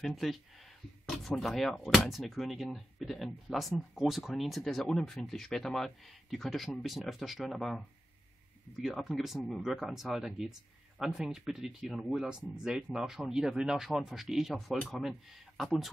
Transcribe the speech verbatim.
empfindlich. Von daher, oder einzelne Königinnen bitte entlassen. Große Kolonien sind ja sehr unempfindlich später mal. Die könnt ihr schon ein bisschen öfter stören, aber wie, ab einer gewissen Workeranzahl, dann geht's. Anfänglich bitte die Tiere in Ruhe lassen, selten nachschauen. Jeder will nachschauen, verstehe ich auch vollkommen. Ab und zu